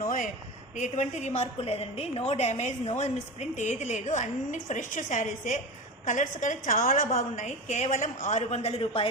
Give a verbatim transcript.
No ఎటువంటి remark లేదండి, no damage, no misprint ఏది లేదు, అన్ని ఫ్రెష్ శారీసే. కలర్స్ కానీ చాలా బాగున్నాయి. కేవలం ఆరు వందల రూపాయలు.